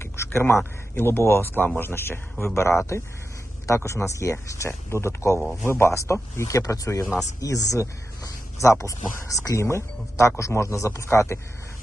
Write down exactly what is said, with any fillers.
з керма і лобового скла можна ще вибирати. Також у нас є ще додатково Webasto, яке працює в нас із запуску з кліми. Також можна запускати